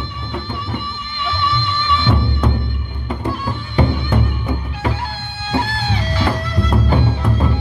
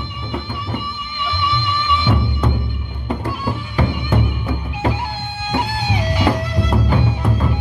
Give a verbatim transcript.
(no speech)